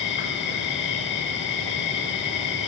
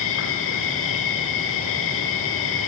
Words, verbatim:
(no speech)